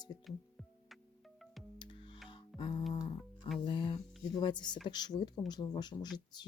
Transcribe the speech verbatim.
розцвіту. А, але відбувається все так швидко, можливо, в вашому житті